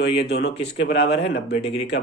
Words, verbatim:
तो ये दोनों किसके बराबर है, नब्बे डिग्री का